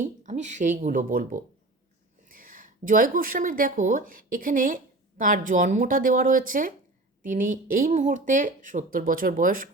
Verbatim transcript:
আমি সেইগুলো বলবো। জয় গোস্বামীর দেখো এখানে তার জন্মটা দেওয়া রয়েছে, তিনি এই মুহূর্তে সত্তর বছর বয়স